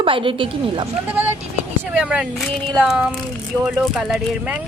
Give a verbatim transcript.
বাইরের কেকই নিলাম। সন্ধ্যাবেলা টিফিন হিসেবে আমরা নিয়ে নিলাম ইয়েলো কালারের ম্যাঙ্গো